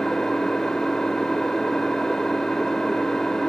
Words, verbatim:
(no speech)